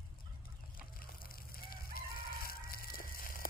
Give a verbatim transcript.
(no speech)